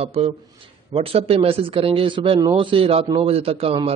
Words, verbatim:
आप व्हाट्सएप पे मैसेज करेंगे। सुबह नौ से रात नौ बजे तक का हमारा